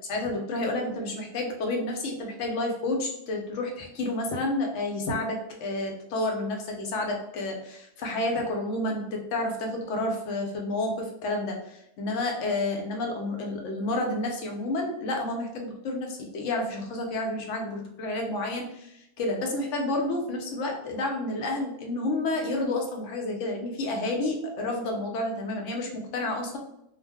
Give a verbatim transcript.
ساعتها الدكتور هيقول لك أنت مش محتاج طبيب نفسي، أنت محتاج life coach ت تروح تحكي له مثلًا آآ يساعدك آآ تطوّر من نفسك، يساعدك آه، في حياتك عمومًا، ت تعرف تاخد قرار في في المواقف الكلام ده. إنما آآ إنما الأمر ال المرض النفسي عمومًا لأ، هو محتاج دكتور نفسي ت يعرف يشخصك، يعرف يمشي معاك بروتوكول علاج معين كده، بس محتاج برضه في نفس الوقت دعم من الأهل إن هم يرضوا أصلًا بحاجة زي كده، لإن في أهالي رافضة الموضوع ده تمامًا، هي مش مقتنعة أصلًا